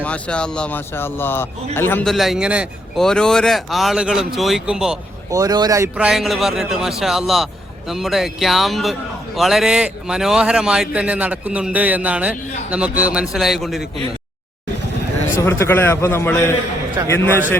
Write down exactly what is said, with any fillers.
മാഷാ അല്ലാ മാഷാ അല്ലാ അൽഹംദുലില്ലാ. ഇങ്ങനെ ഓരോരോ ആളുകളും ചോദിക്കുമ്പോൾ ഓരോരോ അഭിപ്രായങ്ങൾ പറഞ്ഞിട്ട് മാഷാ അല്ലാ നമ്മുടെ ക്യാമ്പ് വളരെ മനോഹരമായി തന്നെ നടക്കുന്നുണ്ട് എന്നാണ് നമുക്ക് മനസ്സിലായിക്കൊണ്ടിരിക്കുന്നത്. സുഹൃത്തുക്കളെ, അപ്പോൾ നമ്മൾ ഇന്ന്